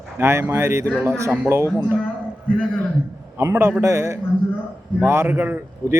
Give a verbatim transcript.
ന്യായമായ രീതിയിലുള്ള ശമ്പളവുമുണ്ട്. നമ്മുടെ അവിടെ ബാറുകൾ പുതിയ